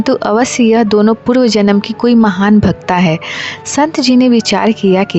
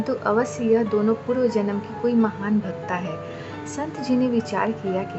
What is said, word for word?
तो अवश्य यह दोनों पूर्व जन्म की कोई महान भक्ता है। संत जी ने विचार किया कि